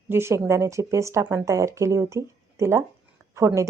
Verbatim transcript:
जी शेंगदाण्याची पेस्ट आपण तयार केली होती तिला फोडणी